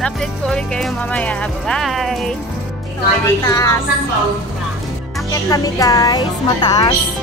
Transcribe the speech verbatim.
Update ko ulit kayo mamaya. Bye! Mataas. Akit kami guys, mataas.